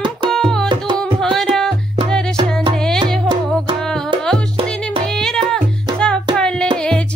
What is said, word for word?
हमको तुम्हारा दर्शन होगा, उस दिन मेरा सफल